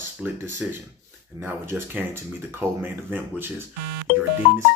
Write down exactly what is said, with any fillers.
split decision. And now it just came to me the co-main event, which is Yordenis